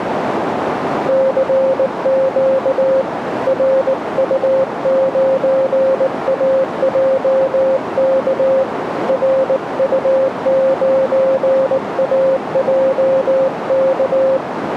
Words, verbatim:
(no speech)